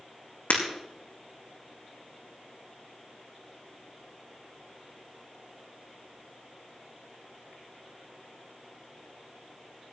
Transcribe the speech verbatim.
(no speech)